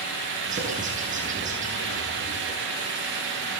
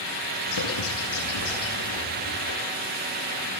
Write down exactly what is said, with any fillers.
(no speech)